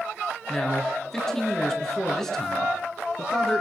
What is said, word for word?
Now, fifteen years before this time, the father